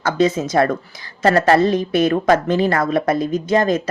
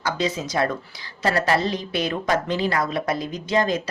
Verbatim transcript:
అభ్యసించాడు. తన తల్లి పేరు పద్మిని నాగులపల్లి, విద్యావేత్త,